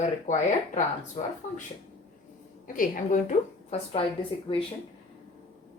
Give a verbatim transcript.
require transfer function. Okay, I'm going to first write this equation.